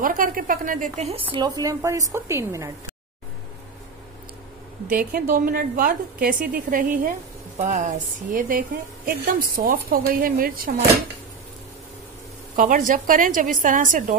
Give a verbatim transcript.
Cover करके पकने देते हैं स्लो फ्लेम पर इसको तीन मिनट। देखें दो मिनट बाद कैसी दिख रही है। बस ये देखें एकदम सॉफ्ट हो गई है मिर्च हमारी। कवर जब करें जब इस तरह से